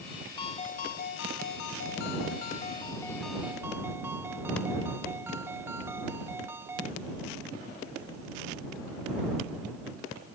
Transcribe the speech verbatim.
(no speech)